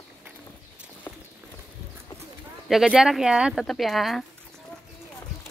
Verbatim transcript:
Jaga jarak ya, tetap ya.